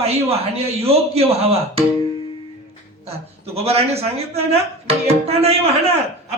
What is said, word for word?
पायी वाहण्या योग्य व्हावा. तुकोबाराने सांगितलं ना, मी एकटा नाही वाहणार.